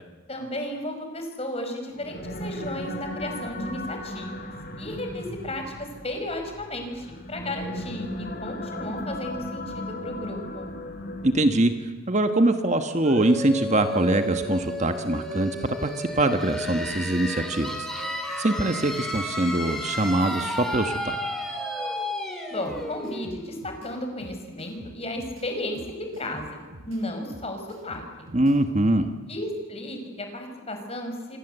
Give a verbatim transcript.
Também envolva pessoas de diferentes regiões na criação de iniciativas e revise práticas periodicamente para garantir que continuam fazendo sentido para o grupo. Entendi. Agora, como eu posso incentivar colegas com sotaques marcantes para participar da criação dessas iniciativas, sem parecer que estão sendo chamados só pelo sotaque? Bom, convide destacando o conhecimento e a experiência que trazem, não só o sotaque. Uhum. E explique que a participação se